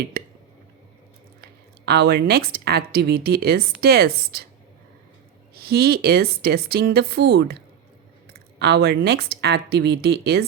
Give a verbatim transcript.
Our next activity is test. He is testing the food. Our next activity is